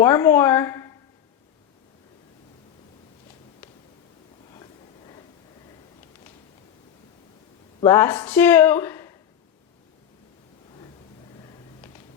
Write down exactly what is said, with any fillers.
Four more. Last two.